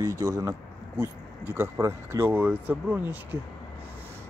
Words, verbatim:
Видите, уже на кустиках проклевываются бронички.